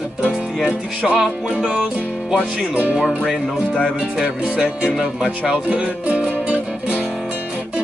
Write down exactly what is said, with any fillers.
The dusty antique shop windows, watching the warm rain nosedive into every second of my childhood.